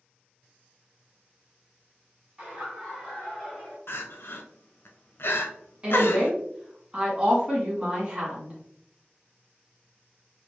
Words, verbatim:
Anyway, I offer you my hand.